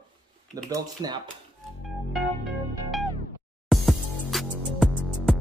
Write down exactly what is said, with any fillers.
the belt snap.